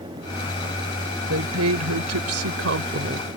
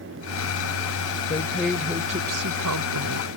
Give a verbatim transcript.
They paid her tipsy compliment.